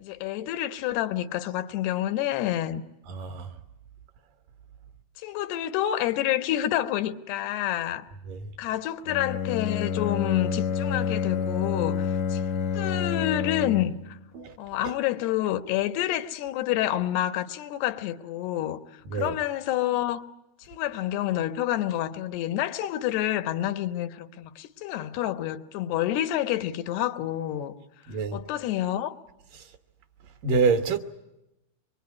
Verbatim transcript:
이제 애들을 키우다 보니까 저 같은 경우는 아. 친구들도 애들을 키우다 보니까 네. 가족들한테 좀 집중하게 되고 친구들은 어 아무래도 애들의 친구들의 엄마가 친구가 되고 네. 그러면서 친구의 반경을 넓혀가는 것 같아요. 근데 옛날 친구들을 만나기는 그렇게 막 쉽지는 않더라고요. 좀 멀리 살게 되기도 하고. 네. 어떠세요? 네. 저